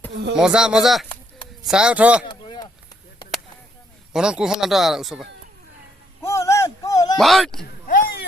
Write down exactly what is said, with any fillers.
মজা মজা চাই উঠ মনত কোৰখন আঁতৰ ওচৰ পৰা